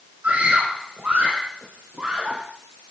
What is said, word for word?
(no speech)